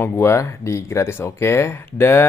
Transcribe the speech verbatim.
gue di Gratis Oke dan